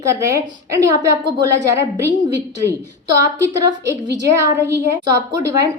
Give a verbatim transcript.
कर रहे हैं एंड यहाँ पे आपको बोला जा रहा है ब्रिंग विक्ट्री, तो आपकी तरफ एक विजय आ रही है। तो आपको डिवाइन